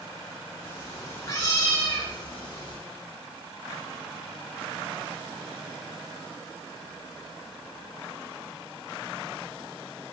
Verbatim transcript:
(no speech)